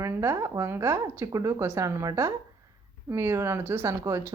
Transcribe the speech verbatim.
వంగ చిక్కుడు కోసాను అనమాట. మీరు నన్ను చూసి అనుకోవచ్చు